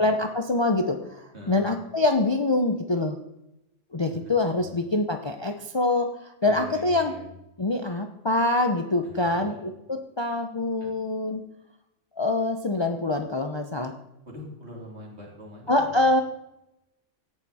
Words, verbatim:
plan apa semua gitu. Dan Heeh. aku yang bingung gitu loh. Udah gitu harus bikin pakai Excel dan aku tuh yang, Oke. "Ini apa?" Gitu kan. Itu tahun, eee, sembilan puluhan kalau nggak salah. Waduh, udah lumayan ba lumayan lama ya. Heeh.